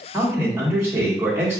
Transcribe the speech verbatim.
How can an undertake or